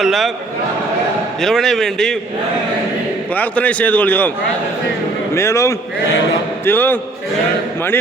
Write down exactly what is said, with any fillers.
இறைவனை வேண்டி பிரார்த்தனை செய்து கொள்கிறோம். மேலும் திரு மணி